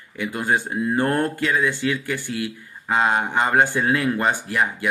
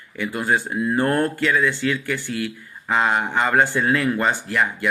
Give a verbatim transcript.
Entonces, no quiere decir que si uh, hablas en lenguas, ya, ya